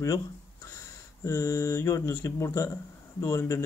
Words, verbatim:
yok. Ee, gördüğünüz gibi burada duvarın birine